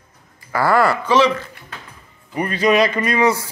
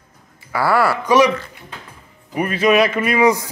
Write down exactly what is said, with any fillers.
Aha, klub. Bu videoyu yakınıyız.